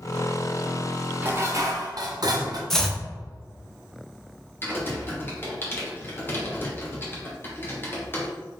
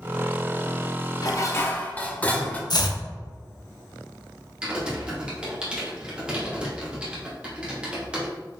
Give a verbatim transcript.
(no speech)